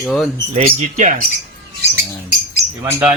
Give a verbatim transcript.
Yun. Legit yan. Yan. Limandaan